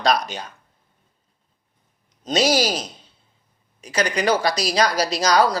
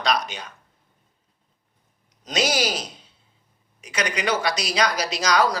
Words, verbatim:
da dia. Ni, ika dikindo katinya gadi ngau